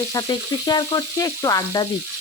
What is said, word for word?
সাথে একটু শেয়ার করছি, একটু আড্ডা দিচ্ছি।